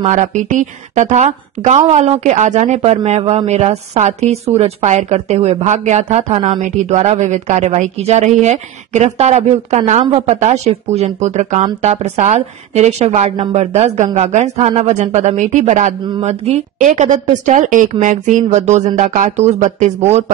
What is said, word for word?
मारा पीटी तथा गांव वालों के आ जाने पर मैं व मेरा साथी सूरज फायर करते हुए भाग गया था। थाना अमेठी द्वारा विविध कार्यवाही की जा रही है। गिरफ्तार अभियुक्त का नाम व पता शिव पूजन पुत्र कामता प्रसाद, निरीक्षक वार्ड नंबर दस, गंगागंज थाना व जनपद अमेठी। बरामदगी एक अदद पिस्टल, एक मैगजीन व दो जिंदा कारतूस, बत्तीस बोर